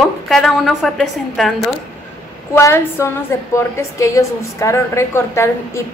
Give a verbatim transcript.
Cada uno fue presentando cuáles son los deportes que ellos buscaron recortar y